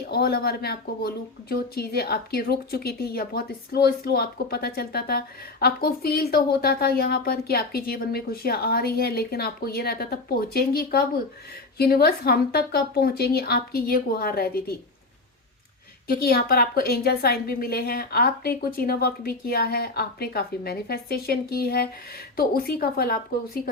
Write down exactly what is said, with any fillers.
All over मैं आपको बोलूँ, जो चीज़ें आपकी रुक चुकी थी या बहुत स्लो स्लो आपको पता चलता था, आपको फील तो होता था यहाँ पर कि आपके जीवन में खुशियाँ आ रही है, लेकिन आपको ये रहता था पहुँचेंगी कब, यूनिवर्स हम तक कब पहुँचेंगी, आपकी ये गुहार रहती थी। क्योंकि यहाँ पर आपको एंजल साइन भी मिले हैं, आपने कुछ इनर वर्क भी किया है, आपने काफ़ी मैनिफेस्टेशन की है, तो उसी का फल आपको, उसी का